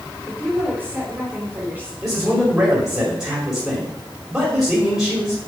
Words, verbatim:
If you will accept nothing for yourself. Missus Woodland rarely said a tactless thing, but this evening she was